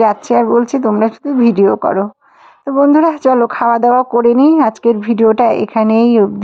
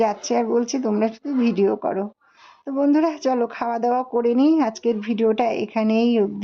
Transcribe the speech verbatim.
যাচ্ছে আর বলছি তোমরা শুধু ভিডিও করো। তো বন্ধুরা চলো খাওয়া দাওয়া করে নিই, আজকের ভিডিওটা এখানেই অবধি।